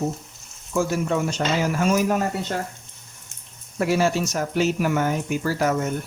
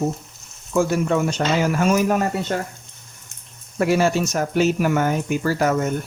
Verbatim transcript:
golden brown na siya. Ngayon, hanguin lang natin siya. Lagay natin sa plate na may paper towel.